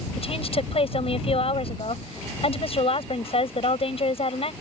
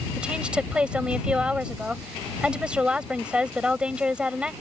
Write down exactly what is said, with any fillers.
The change took place only a few hours ago, and Mister Losberne says that all danger is at an end.